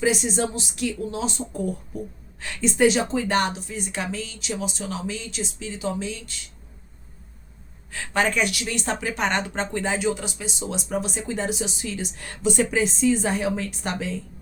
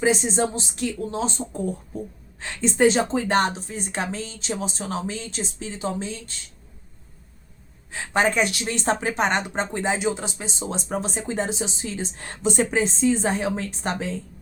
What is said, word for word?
precisamos que o nosso corpo esteja cuidado fisicamente, emocionalmente, espiritualmente, para que a gente venha estar preparado para cuidar de outras pessoas. Para você cuidar dos seus filhos, você precisa realmente estar bem.